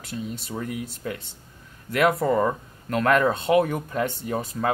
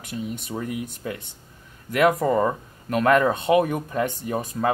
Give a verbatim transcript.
in three D space. Therefore, no matter how you place your smart